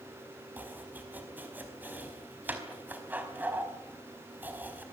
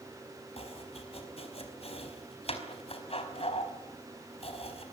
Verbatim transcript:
(no speech)